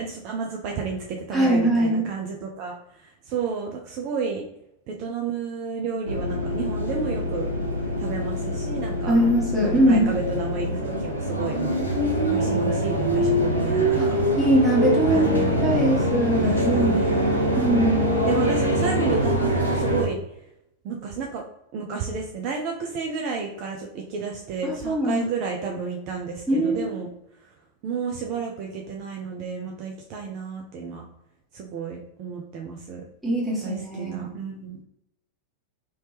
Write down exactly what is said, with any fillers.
ちょっと甘酸っぱいタレにつけて食べるみたいな感じとか、はいはい、そうすごいベトナム料理はなんか日本でもよく食べますし、なんか何回かベトナム行くときもすごい美味しい美味しいもの一緒に食べながら。いいな、ベトナム行きたいです。でも私最後に歌ったのはすごい昔、なんか昔ですね、大学生ぐらいからちょっと行き出してさんかいぐらい多分行ったんですけど、うん、でももうしばらく行けてないのでまた行きたいなって今すごい思ってます。いいですね。大好きな、うん